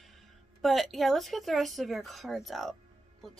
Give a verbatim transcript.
But yeah, let's get the rest of your cards out. Let's